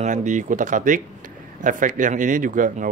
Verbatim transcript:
Jangan dikutak-atik. Efek yang ini juga nggak